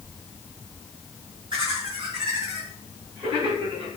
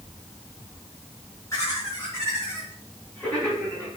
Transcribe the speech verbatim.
(no speech)